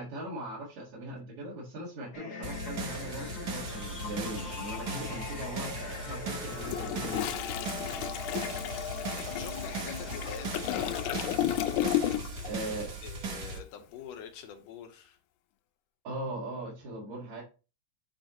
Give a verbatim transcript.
سمعتها له، ما اعرفش اساميها قد كده، بس انا سمعت له شباب كذا حاجه برضه يعني انا كده كده هو آه، دبور اتش دبور اه اه اتش دبور حاجه